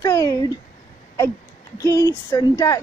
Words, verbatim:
food, uh, geese and ducks.